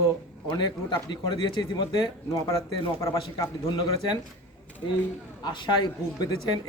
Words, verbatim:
তো অনেক রুট আপনি করে দিয়েছে ইতিমধ্যে, নোয়াপাড়াতে নোয়াপাড়াবাসীকে আপনি ধন্য করেছেন, এই আশায় বুক বেঁধেছেন।